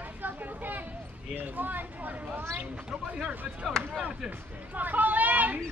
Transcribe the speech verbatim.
Let's go, Ken. Come on, one. Nobody hurt. Let's go. You got this. Call it.